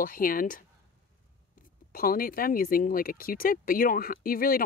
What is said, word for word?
hand pollinate them using like a Q-tip, but you don't, you really don't